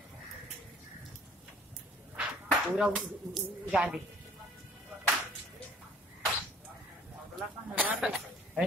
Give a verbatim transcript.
पूरा जान दे